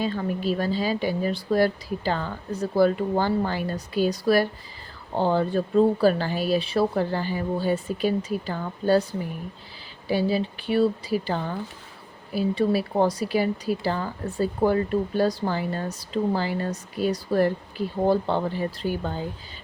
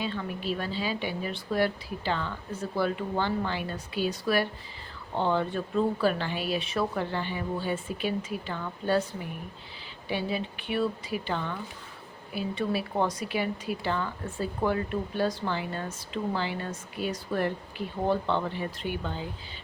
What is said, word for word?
हमें गिवन है tangent square theta is equal to one minus के स्क्वायर, और जो प्रूव करना है या शो करना है वो है सेकेंड थीटा प्लस में टेंजेंट क्यूब थीटा इंटू में cosecant theta is equal two plus minus two minus के स्क्वायर की होल पावर है थ्री बाई